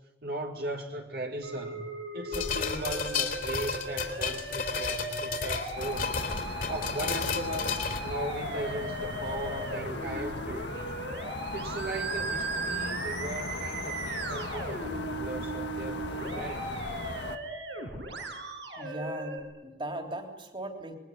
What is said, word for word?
not just a tradition, it's a symbol of a place that once reflected the soul of one emperor, now represents the power of the entire kingdom. It's like the history, reward, and the people become the rulers of their own land. Yeah, and that that's what makes